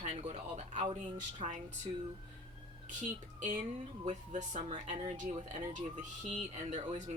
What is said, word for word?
trying to go to all the outings, trying to keep in with the summer energy, with energy of the heat, and there always being